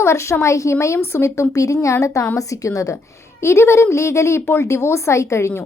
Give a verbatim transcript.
വർഷമായി ഹിമയും സുമിത്തും പിരിഞ്ഞാണ് താമസിക്കുന്നത്. ഇരുവരും ലീഗലി ഇപ്പോൾ ഡിവോഴ്സായി കഴിഞ്ഞു.